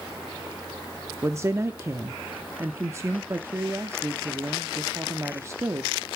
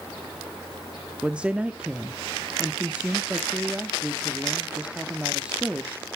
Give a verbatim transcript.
Wednesday night came, and consumed by curiosity to learn just how the matter stood,